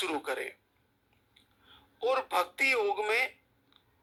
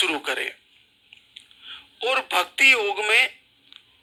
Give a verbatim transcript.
शुरू करे। और भक्ति योग में